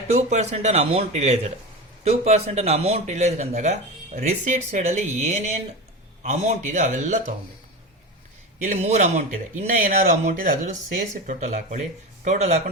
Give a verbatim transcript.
Two percent ಅನ್ amount ರಿಲೈಸ್ಡ್ two percent ಅನ್ amount ರಿಲೈಸ್ಡ್ ಅಂದಾಗ receipt ಸೈಡಲ್ಲಿ ಏನೇನು ಅಮೌಂಟ್ ಇದೆ ಅವೆಲ್ಲ ತೊಗೊಬೇಕು. ಇಲ್ಲಿ ಮೂರು ಅಮೌಂಟ್ ಇದೆ, ಇನ್ನೂ ಏನಾದ್ರು ಅಮೌಂಟ್ ಇದೆ ಅದ್ರ ಸೇರಿಸಿ ಟೋಟಲ್ ಹಾಕೊಳ್ಳಿ. ಟೋಟಲ್ ಹಾಕೊಂಡು